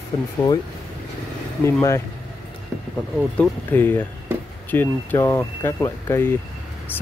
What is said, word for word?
phân phối Ninmai. Còn ô tút thì chuyên cho các loại cây